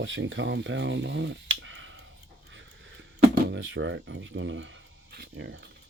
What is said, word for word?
Polishing compound on it. Oh, that's right. I was gonna here.